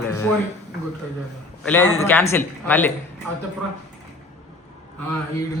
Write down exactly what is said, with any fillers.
లేదు ఇది క్యాన్సిల్ మళ్ళీ